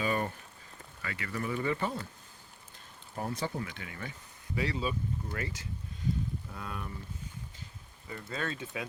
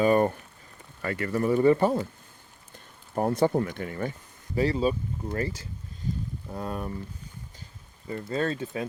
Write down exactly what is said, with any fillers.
So I give them a little bit of pollen. Pollen supplement anyway. They look great. Um, they're very defensive.